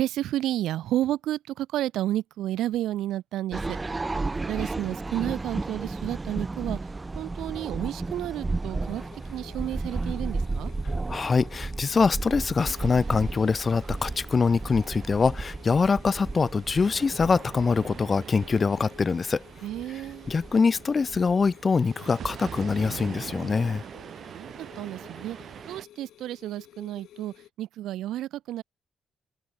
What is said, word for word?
レスフリーや放牧と書かれたお肉を選ぶようになったんです。ストレスの少ない環境で育った肉は本当に美味しくなると科学的に証明されているんですか？はい。実はストレスが少ない環境で育った家畜の肉については、柔らかさとあとジューシーさが高まることが研究で分かってるんです。へえ、逆にストレスが多いと肉が硬くなりやすいんですよね。そうだったんですよね。どうしてストレスが少ないと肉が柔らかくなる